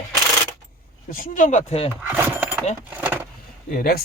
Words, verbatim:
순정 같아. 예? 예, 렉스